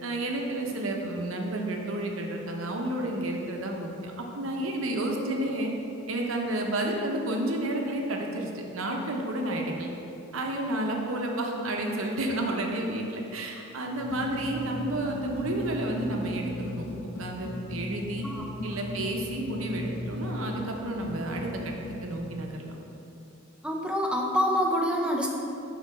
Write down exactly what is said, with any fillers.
அ எனக்குன்னு சில நண்பர்கள், தோழிகள் இருக்காங்க. அவங்களோட இங்க இருக்கிறது தான் முக்கியம். அப்ப நான் ஏன் இத யோசிச்சேனே, எனக்கு அந்த பதில் வந்து கொஞ்ச நேரத்திலேயே கிடைச்சிருச்சு. நாட்கள் கூட நான் எடுக்கல. "ஐயோ! நான்லாம் போலப்பா" அப்படின்னு சொல்லிட்டு நான் உடனே வீட்ல அந்த மாதிரி நம்ம அந்த முடிவுகள வந்து நம்ம எடுக்கணும். உட்கார்ந்து எழுதி, இல்ல பேசி முடிவு எடுத்துட்டோம்னா, அதுக்கப்புறம் நம்ம அடுத்த கட்டத்துக்கு நோக்கி நகரலாம். அப்புறம் அப்பா, அம்மா கூடயும் நான் டிஸ்